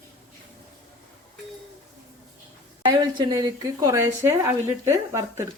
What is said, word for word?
വെളിച്ചെണ്ണയിലേക്ക് കുറേശ്ശെ അവിലിട്ട് വറുത്തെടുക്കും.